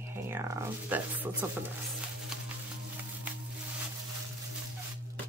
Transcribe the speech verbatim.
have this. Let's open this.